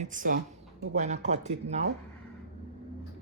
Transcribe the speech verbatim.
So we're going to cut it now.